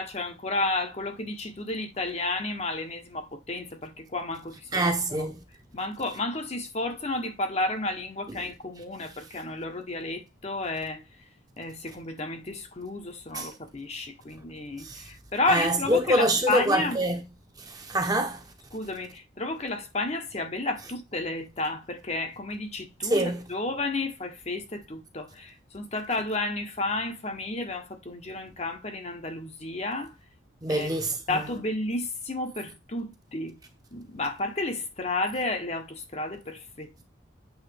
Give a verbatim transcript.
c'è ancora quello che dici tu degli italiani, ma all'ennesima potenza, perché qua manco si Eh sforzano, sì. manco, manco si sforzano di parlare una lingua che ha in comune, perché hanno il loro dialetto e, e si è completamente escluso se non lo capisci, quindi... Però io Eh, sì, trovo ho che la conosciuto Spagna, qualche... Ah, scusami, trovo che la Spagna sia bella a tutte le età, perché come dici tu, da sì. giovani fai festa e tutto. Sono stata due anni fa in famiglia, abbiamo fatto un giro in camper in Andalusia, è stato Bellissimo. bellissimo per tutti, ma a parte le strade, le autostrade perfette,